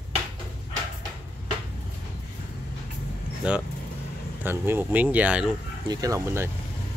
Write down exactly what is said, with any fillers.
Đó, thành nguyên một miếng dài luôn như cái lồng bên này.